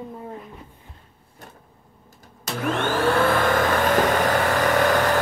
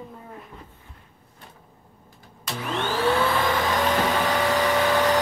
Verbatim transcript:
(no speech)